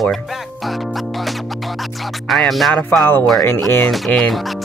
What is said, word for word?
I am not a follower in in in